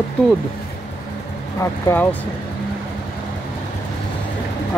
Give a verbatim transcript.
tudo. A calça.